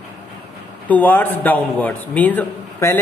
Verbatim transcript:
towards downwards means पहले